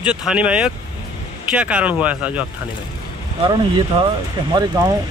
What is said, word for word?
जो थाने में आए, क्या कारण हुआ ऐसा जो आप थाने में? कारण ये था कि हमारे गांव